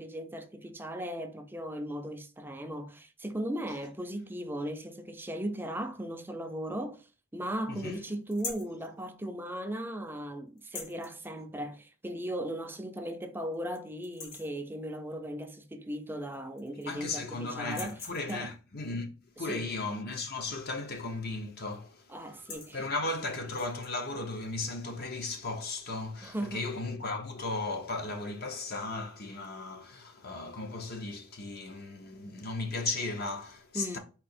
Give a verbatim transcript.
L'intelligenza artificiale è proprio il modo estremo. Secondo me è positivo, nel senso che ci aiuterà col nostro lavoro, ma come Mh-mh. dici tu, la parte umana servirà sempre. Quindi io non ho assolutamente paura di che, che il mio lavoro venga sostituito da Anche un'intelligenza secondo me, artificiale. pure Per- me, mm, pure sì, io ne sono assolutamente convinto. eh, sì. Per una volta che ho trovato un lavoro dove mi sento predisposto, perché io comunque ho avuto pa- lavori passati, ma eh, come posso dirti, mm, non mi piaceva stare Mm.